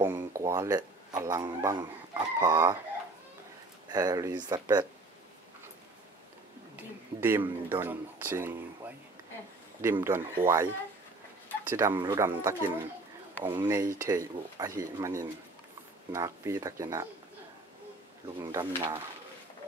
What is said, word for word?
ปงกว่าและอลังบังอภาเอลิซาเบธดิมดนจิงดิมดนหวยจิดำรุดำตะกินองเนยเทอุอหิมนินนักปีตะกินะลุงดำนา